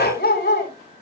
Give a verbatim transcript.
(no speech)